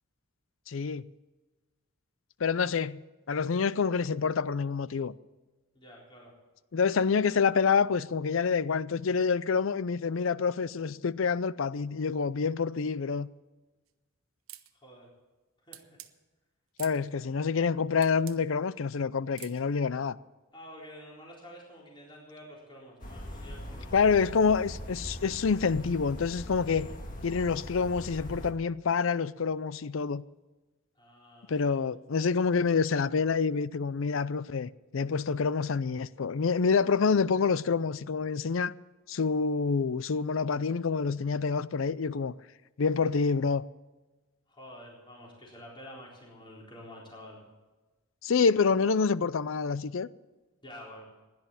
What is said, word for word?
Sí, pero no sé, a los niños como que les importa por ningún motivo. Ya, claro. Entonces al niño que se la pegaba, pues como que ya le da igual. Entonces yo le doy el cromo y me dice, mira, profe, se los estoy pegando al patín. Y yo como, bien por ti, bro. Joder. ¿Sabes? Que si no se quieren comprar el álbum de cromos, que no se lo compre, que yo no obligo nada. Ah, porque de normal los chavales como que intentan cuidar los cromos. Ah, genial. Claro, es como, es, es, es su incentivo. Entonces es como que quieren los cromos y se portan bien para los cromos y todo. Ah, Pero ese como que medio se la pela y me dice como, mira, profe, le he puesto cromos a mi esto. Mi- Mira, profe, dónde pongo los cromos. Y como me enseña su, su monopatín y como los tenía pegados por ahí, yo como, bien por ti, bro. joder, vamos, que se la pela máximo el cromo al chaval. Sí, pero al menos no se porta mal, así que... Ya, bueno.